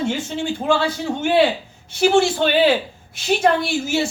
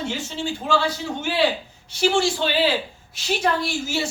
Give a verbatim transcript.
예수님이 돌아가신 후에 히브리서에 휘장이 위에